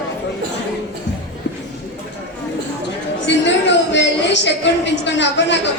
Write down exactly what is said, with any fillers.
సింధు నువ్వు వెళ్ళి చెక్ పెంచుకుని అవ్వ నాకు